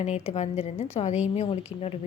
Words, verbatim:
நேற்று வந்திருந்தேன். ஸோ அதையுமே உங்களுக்கு இன்னொரு